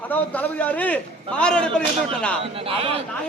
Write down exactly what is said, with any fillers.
அதாவது தளபதி யாரு மாரடைப்பது இருந்து விட்டனா